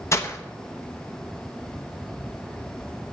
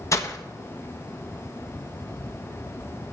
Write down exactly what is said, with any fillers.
(no speech)